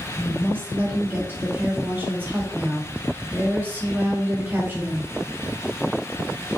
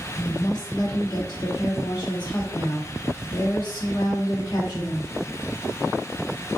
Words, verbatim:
We must let him get to the care of Washington's health now. There's see how we're going to capture him.